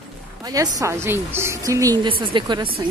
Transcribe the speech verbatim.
Olha só, gente, que linda essas decorações.